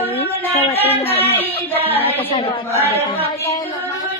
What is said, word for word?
Sa ating mga kasali